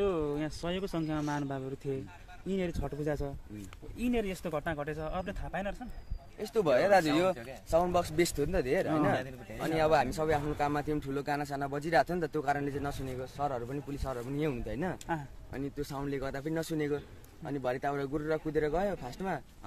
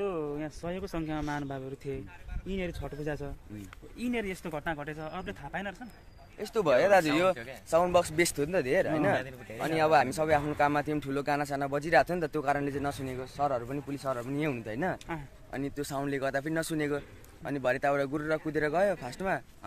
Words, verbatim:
यहाँ सयौं संख्यामा महानुभावहरू थिए यिनीहरू छठ पूजा छ यिनीहरू यस्तो घटना घटेछ अरूले थाहा पाएन रहेछन् यस्तो भयो दाजु यो साउन्ड बक्स बेस्ट हो नि त धेर हैन अनि अब हामी सबै आफ्नो काममा थियौं ठुलो गाना साना बजिरहेको थियो नि त त्यो कारणले चाहिँ नसुनेको सरहरू पनि पुलिस सरहरू पनि यही हुन्छ हैन अनि त्यो साउन्डले गर्दा पनि नसुनेको अनि भरे ताबाट गुरुर कुदेर गयो फास्टमा